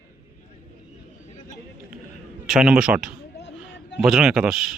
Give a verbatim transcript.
ছয় নম্বর শট বজরং একাদশ।